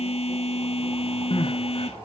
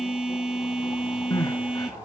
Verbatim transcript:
(no speech)